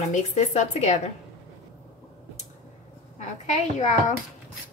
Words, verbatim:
I'm gonna mix this up together. Okay, you all.